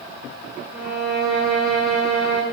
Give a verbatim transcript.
(no speech)